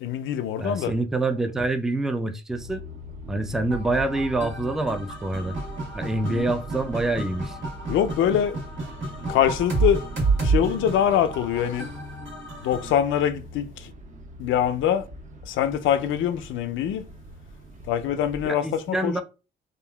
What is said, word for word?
Emin değilim Ben oradan da. senin kadar detaylı bilmiyorum açıkçası. Hani sende bayağı da iyi bir hafıza da varmış bu arada. Hani N B A hafızan bayağı iyiymiş. Yok böyle karşılıklı şey olunca daha rahat oluyor. Yani doksanlara gittik bir anda. Sen de takip ediyor musun N B A'yi? Takip eden birine Ya rastlaşmak eskiden hoş. da